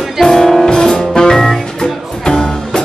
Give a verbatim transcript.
(no speech)